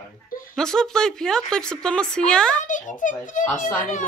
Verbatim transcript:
Nasıl hoplayıp ya? Hoplayıp zıplamasın ya. Hastaneye